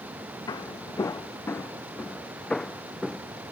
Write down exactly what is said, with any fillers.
(no speech)